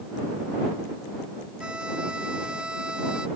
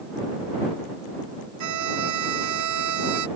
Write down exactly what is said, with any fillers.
(no speech)